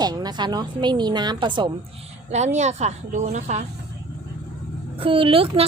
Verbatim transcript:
แข็งนะคะเนาะไม่มีน้ำผสมแล้วเนี่ยค่ะดูนะคะคือลึกนะ